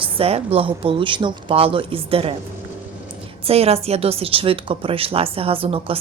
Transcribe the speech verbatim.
все благополучно впало із дерев. Цей раз я досить швидко пройшлася газонокосаркою.